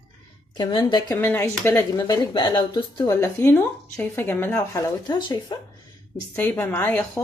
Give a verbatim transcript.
كمان ده كمان عيش بلدي، ما بالك بقى لو توست ولا فينو. شايفه جمالها وحلاوتها، شايفه مش سايبه معايا خالص.